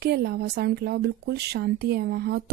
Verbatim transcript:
के अलावा साउंड के अलावा बिल्कुल शांति है वहाँ। तो